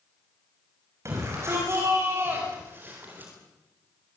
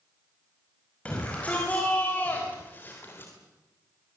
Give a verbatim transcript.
Come on!